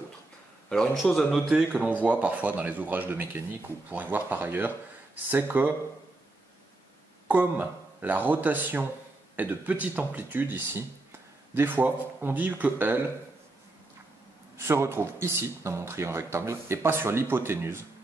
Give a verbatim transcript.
Alors une chose à noter que l'on voit parfois dans les ouvrages de mécanique, ou pour y voir par ailleurs, c'est que comme la rotation est de petite amplitude ici, des fois on dit qu'elle se retrouve ici dans mon triangle rectangle et pas sur l'hypoténuse.